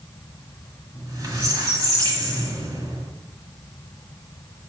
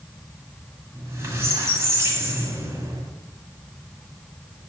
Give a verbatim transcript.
(no speech)